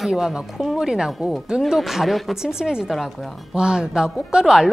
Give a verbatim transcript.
두피와 막 콧물이 나고 눈도 가렵고 침침해지더라고요. 와, 나 꽃가루 알러